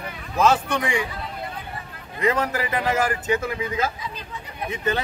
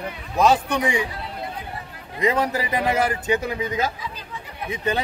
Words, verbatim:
వాస్తుని రేవంత్ రెడ్డి అన్న గారి చేతుల మీదుగా ఈ తెలంగాణ